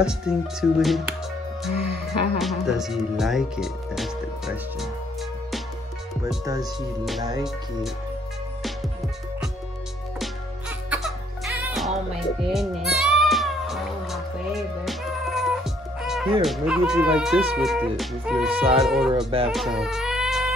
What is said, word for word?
adjusting to it? Does he like it? That's the question. But does he like it? Oh my goodness. Oh my baby. Here, maybe if you like this with it, with your side order of bath towels.